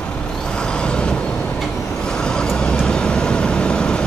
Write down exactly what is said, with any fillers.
(no speech)